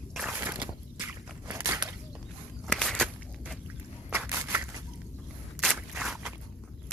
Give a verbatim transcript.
(no speech)